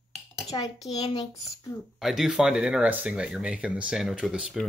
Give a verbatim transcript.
gigantic scoop. I do find it interesting that you're making the sandwich with a spoon.